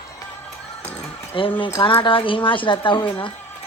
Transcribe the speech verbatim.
එහෙනම් මේ කනට වගේ හිමාශි ලත් අහුවෙනවා.